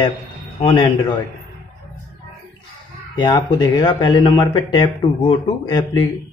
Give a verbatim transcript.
App on Android. यहाँ आपको देखेगा पहले नंबर पे tap to go to apply